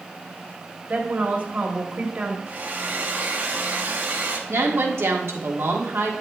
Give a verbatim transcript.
Then when all is calm, we'll creep down. Nan went down to the long high